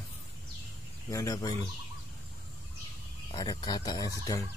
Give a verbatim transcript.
Ini ada apa ini? Ada kata yang sedang